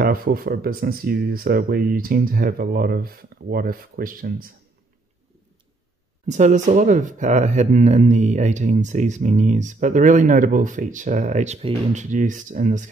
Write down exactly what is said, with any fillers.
powerful for a business user where you tend to have a lot of what-if questions. And so there's a lot of power hidden in the eighteen C's menus, but the really notable feature H P introduced in this